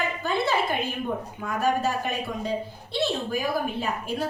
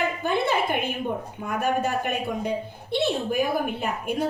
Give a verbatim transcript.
വലുതായി കഴിയുമ്പോൾ മാതാപിതാക്കളെ കൊണ്ട് ഇനി ഉപയോഗമില്ല എന്ന്